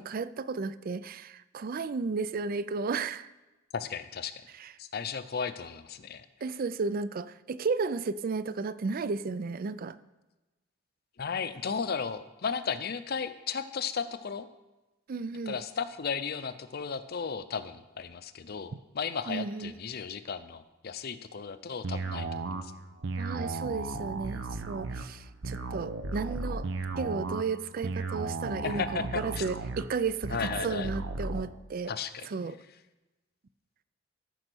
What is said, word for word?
通ったことなくて、怖いんですよね、行くの。確かに確かに。最初は怖いと思いますね。え、そうです。なんか、え、怪我の説明とかだってないですよね。なんか、はい、どうだろう。まあなんか入会、ちゃんとしたところ、うんうだからん、スタッフがいるようなところだと多分ありますけど、まあ今うんう流行ってるん。にじゅうよじかんの安いところだと多分ないと思いますね。はい、そうですよね。そう。ちょっと、何の器具をどういう使い方をしたらいいのか分からず、いっかげつとかはいはい経ちそうだなっはい。て思って、確かに。そう。